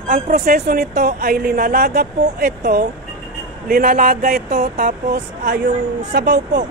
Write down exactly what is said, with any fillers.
Ang proseso nito ay linalaga po ito, linalaga ito tapos ay yung sabaw po